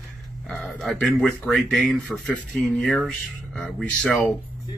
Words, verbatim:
Uh, I've been with Great Dane for fifteen years. Uh, we sell